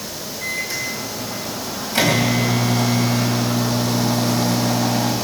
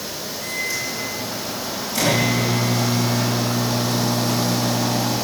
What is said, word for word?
(no speech)